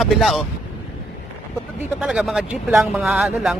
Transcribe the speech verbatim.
kabila, oh. So, dito talaga, mga jeep lang, mga ano lang,